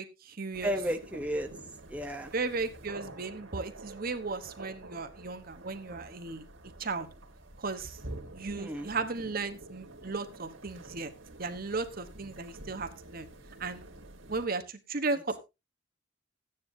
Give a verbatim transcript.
Very, very curious, curious. Yeah. very very curious being, but it is way worse when you're younger, when you are a, a child, because you Mm. haven't learned m- lots of things yet. There are lots of things that you still have to learn, and when we are chil- children, com-